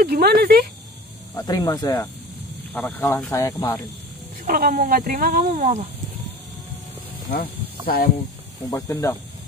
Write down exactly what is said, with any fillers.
Gimana sih? Gak terima saya karena kekalahan saya kemarin. Terus kalau kamu nggak terima, kamu mau apa? Hah? Saya mau membalas dendam.